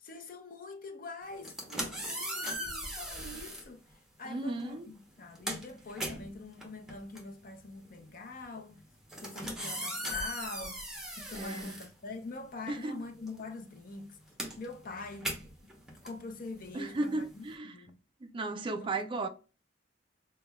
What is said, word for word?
Vocês são muito iguais. Isso. Aí uhum. eu e depois também todo mundo comentando que meus pais são muito legais, que eu sou natural, que sou muito importante. Meu pai, minha mãe tomou vários drinks. Meu pai comprou cerveja. Não, seu pai gosta.